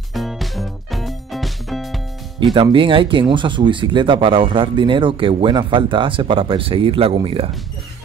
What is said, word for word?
Y también hay quien usa su bicicleta para ahorrar dinero que buena falta hace para perseguir la comida.